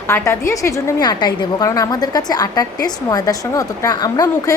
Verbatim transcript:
আটা দিয়ে, সেই জন্য আমি আটাই দেবো, কারণ আমাদের কাছে আটার টেস্ট ময়দার সঙ্গে অতটা আমরা মুখে